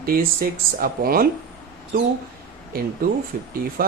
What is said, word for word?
thirty-six upon two into fifty-five.